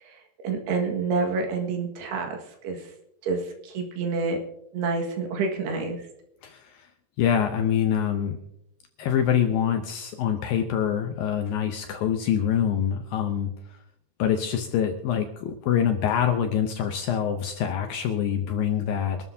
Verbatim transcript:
An and never-ending task is just keeping it nice and organized. Yeah, I mean, um, everybody wants on paper a nice cozy room, um, but it's just that, like, we're in a battle against ourselves to actually bring that